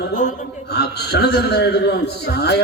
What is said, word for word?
ಆ ಕ್ಷಣದಿಂದ ಹಿಡಿದು ಸಹಾಯ